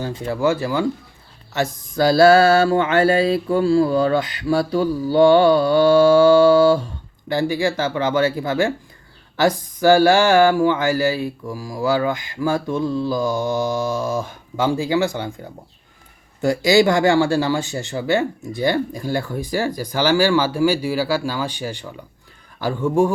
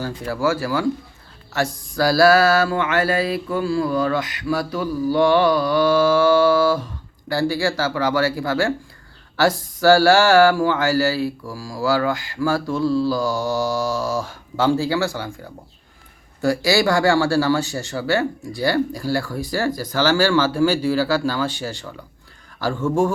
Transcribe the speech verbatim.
শিখাবো, যেমন আসসালামু আলাইকুম ওয়া রাহমাতুল্লাহ ডান দিকে, তারপর আবার একইভাবে আসসালামু আলাইকুম ওয়া রাহমাতুল্লাহ বাম দিকে আমরা সালাম ফিরাবো। তো এইভাবে আমাদের নামাজ শেষ হবে। যে এখানে লেখা হয়েছে যে সালামের মাধ্যমে দুই রাকাত নামাজ শেষ হলো। আর হুবহু